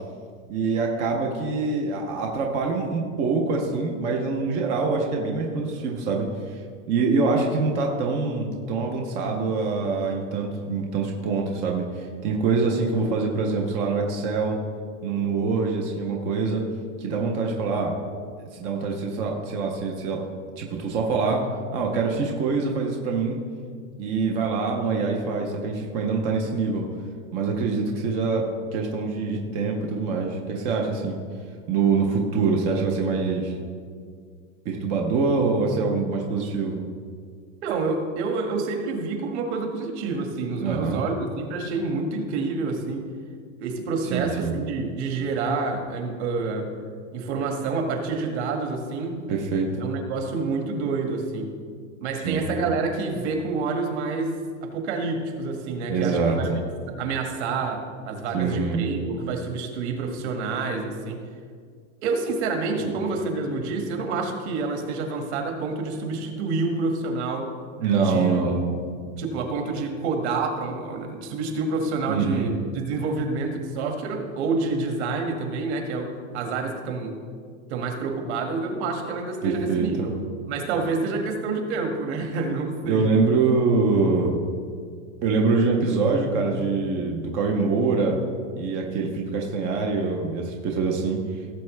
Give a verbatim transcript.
E acaba que a- atrapalha um, um pouco, assim, mas no geral eu acho que é bem mais produtivo, sabe? E eu acho que não tá tão, tão avançado ah, em tanto, em tantos pontos, sabe? Tem coisas assim que eu vou fazer, por exemplo, sei lá, no Excel, no, no Word, assim, alguma coisa, que dá vontade de falar, ah, se dá vontade de, sei lá, sei lá, se, sei lá, tipo, tu só falar, ah, eu quero X coisa, faz isso pra mim, e vai lá, uma I A e faz, só que a gente tipo, ainda não tá nesse nível. Mas eu acredito que seja questão de, de tempo e tudo mais. O que é que você acha, assim, no, no futuro? Você acha que vai ser mais perturbador ou vai ser algo mais positivo? Não, eu, eu, eu sempre vi como uma coisa positiva, assim, nos meus Aham, olhos, eu sempre achei muito incrível, assim, esse sim, processo, assim, sim, de, de gerar ah, informação a partir de dados, assim, é um perfeito, negócio muito doido, assim. Mas tem essa sim, galera que vê com olhos mais apocalípticos, assim, né, que acha que vai exato, ameaçar as vagas de sim, emprego, que vai substituir profissionais, assim. Eu, sinceramente, como você mesmo disse, eu não acho que ela esteja avançada a ponto de substituir o profissional não, de, não, tipo, a ponto de codar, pra um- de substituir um profissional de, uhum, de desenvolvimento de software ou de design também, né, que é o- as áreas que estão estão mais preocupadas. Eu não acho que ela ainda esteja nesse nível. perfeito. Mas talvez seja questão de tempo, né? Não Eu sei. lembro, eu lembro de um episódio, cara, de, do Cauê Moura e aquele Felipe Castanhari e essas pessoas assim,